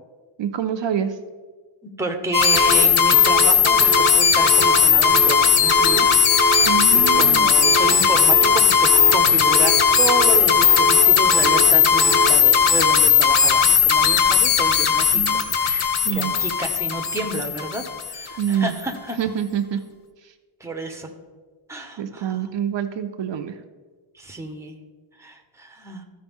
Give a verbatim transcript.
¿Y cómo sabías? Porque en mi trabajo me tocó estar comisionado en Protección Civil y como soy informático, me tocó configurar todos los dispositivos de alerta sísmica de, de donde trabajaba. Y como bien sabes, soy de México, que aquí casi no tiembla, ¿verdad? Por eso. Está igual que en Colombia. Sí.